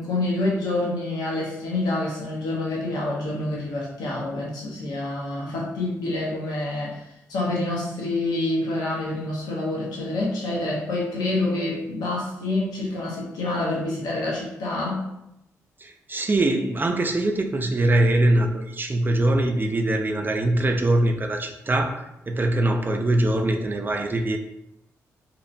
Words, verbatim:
Con i due giorni all'estremità, che sono il giorno che arriviamo e il giorno che ripartiamo, penso sia fattibile come, insomma, per i nostri programmi, per il nostro lavoro, eccetera, eccetera. E poi credo che basti circa una settimana per visitare la città. Sì, anche se io ti consiglierei, Elena, i cinque giorni di dividerli magari in tre giorni per la città e perché no, poi due giorni te ne vai in riviera